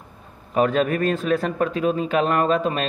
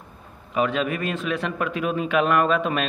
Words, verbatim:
और जब भी इंसुलेशन प्रतिरोध निकालना होगा तो मैं